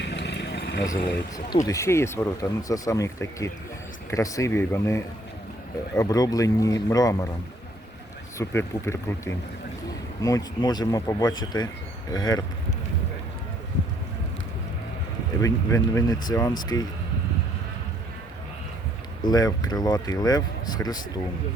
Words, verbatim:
називається. Тут ще є ворота, але це самі такі красиві, вони оброблені мрамором. Супер-пупер крутим. Можемо побачити герб. Венеціанський лев, крилатий лев з хрестом.